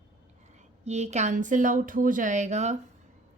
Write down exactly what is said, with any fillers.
ये cancel out हो जाएगा।